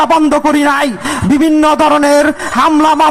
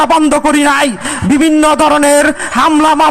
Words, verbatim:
বন্ধ করি নাই, বিভিন্ন ধরনের হামলা